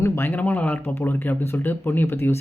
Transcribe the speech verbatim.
பயங்கரமான ஆளாக இருப்பா போல இருக்குது அப்படின்னு சொல்லிட்டு பொன்னியை பற்றி யோசி